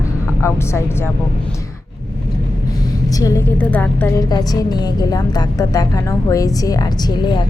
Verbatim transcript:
Outside যাব। ছেলেকে তো ডাক্তারের কাছে নিয়ে গেলাম, ডাক্তার দেখানো হয়েছে আর ছেলে